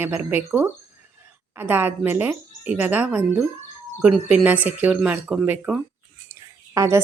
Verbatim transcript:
ಬರಬೇಕು. ಅದಾದಮೇಲೆ ಇವಾಗ ಒಂದು ಗುಂಪನ್ನ ಸೆಕ್ಯೂರ್ ಮಾಡ್ಕೊಬೇಕು. ಆದಷ್ಟು